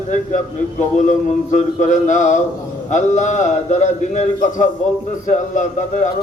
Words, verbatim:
থেকে আপনি কবুল ও মঞ্জুর করে নাও। আল্লাহ যারা দিনের কথা বলতেছে আল্লাহ তাদের আরো